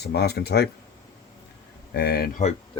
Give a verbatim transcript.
some masking tape and hope that